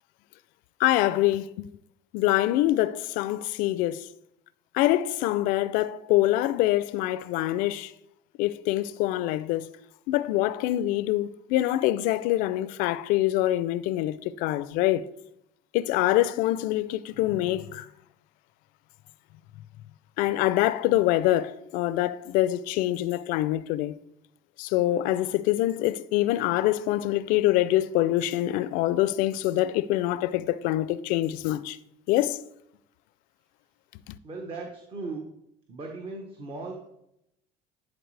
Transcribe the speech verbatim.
I agree. Blimey, that sounds serious. I read somewhere that polar bears might vanish if things go on like this. But what can we do? We are not exactly running factories or inventing electric cars, right? It's our responsibility to, to make and adapt to the weather uh, that there's a change in the climate today. So, as a citizens, it's even our responsibility to reduce pollution and all those things so that it will not affect the climatic change as much. Yes? Well, that's true, but even small